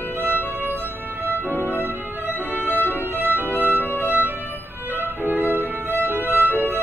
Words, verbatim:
(no speech)